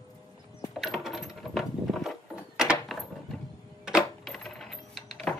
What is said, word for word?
(no speech)